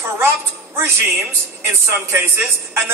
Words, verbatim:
corrupt regimes in some cases, and